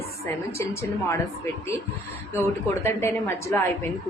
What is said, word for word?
చిన్న చిన్న మోడల్స్ పెట్టి ఒకటి కొడుతుంటేనే మధ్యలో అయిపోయింది.